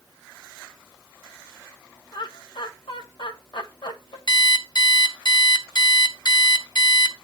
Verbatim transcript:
(no speech)